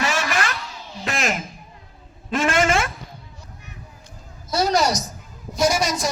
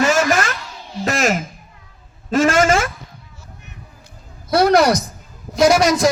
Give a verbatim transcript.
Never been. We know, no? Who knows? Get up and say.